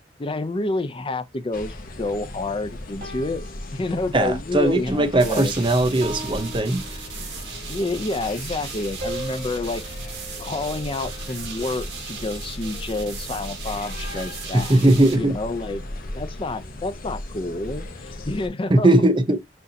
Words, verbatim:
Did I really have to go so hard into it? You know, yeah. Do I need to make that personality as one thing? Yeah, yeah, exactly. Like, I remember like calling out from work to go see Jay and Silent Bob Strikes Back. You know, like that's not that's not cool. You know.